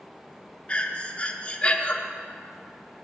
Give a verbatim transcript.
(no speech)